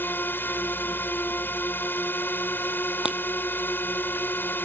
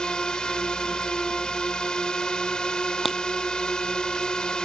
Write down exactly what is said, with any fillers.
(no speech)